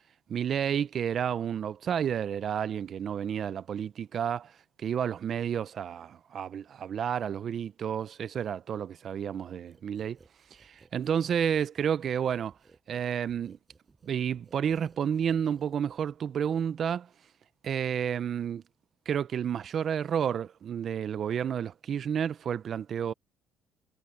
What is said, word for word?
Milei, que era un outsider, era alguien que no venía de la política, que iba a los medios a, a habl- a hablar a los gritos, eso era todo lo que sabíamos de Milei. Entonces, creo que, bueno, em, y por ir respondiendo un poco mejor tu pregunta, em, creo que el mayor error del gobierno de los Kirchner fue el planteo